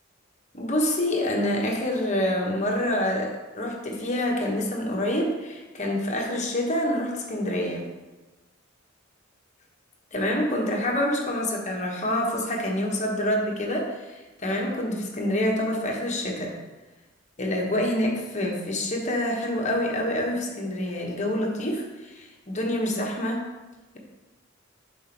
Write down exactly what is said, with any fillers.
بُصّي، أنا آخر مرّة رُحت فيها كان لسه من قريب، كان في آخر الشتا، أنا رُحت إسكندرية. تمام، كنت رايحاها بقى مش كمصيف، أنا رايحاها فُسحة، كان يوم صد رد كده. تمام، كنت في إسكندرية يعتبر في آخر الشتا. الأجواء هناك في في الشتا حلوة أوي، أوي، أوي في إسكندرية، الجو لطيف، الدنيا مش زحمة.